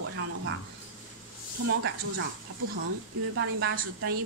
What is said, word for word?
我上的话，脱毛感受上它不疼，因为八零八是单一